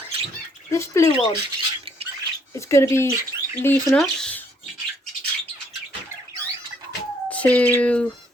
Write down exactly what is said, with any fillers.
This blue one is going to be leaving us to